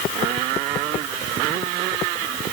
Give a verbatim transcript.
(no speech)